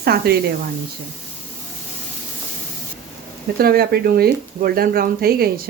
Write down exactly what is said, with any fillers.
સાંતળી લેવાની છે. મિત્રો હવે આપણી ડુંગળી ગોલ્ડન બ્રાઉન થઈ ગઈ છે.